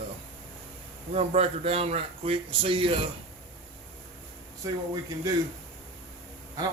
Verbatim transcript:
we're gonna break her down right quick and see uh, see what we can do.